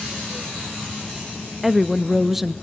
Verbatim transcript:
Everyone rose and